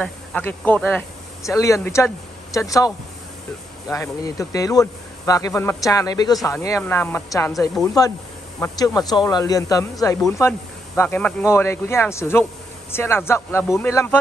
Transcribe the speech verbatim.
À cái cột này này sẽ liền với chân, chân sau. Đây mọi người nhìn thực tế luôn. Và cái phần mặt tràn này bên cơ sở như em làm mặt tràn dày bốn phân. Mặt trước mặt sau là liền tấm dày bốn phân. Và cái mặt ngồi này quý khách hàng sử dụng sẽ là rộng là bốn mươi lăm phân.